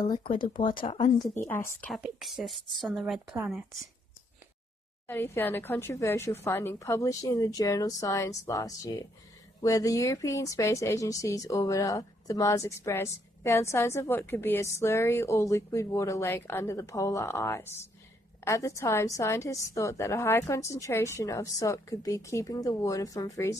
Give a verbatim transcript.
The liquid water under the ice cap exists on the red planet. The study found a controversial finding published in the journal Science last year, where the European Space Agency's orbiter, the Mars Express, found signs of what could be a slurry or liquid water lake under the polar ice. At the time, scientists thought that a high concentration of salt could be keeping the water from freezing.